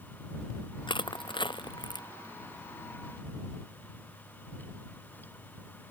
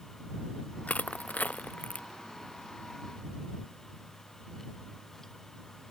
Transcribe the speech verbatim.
(no speech)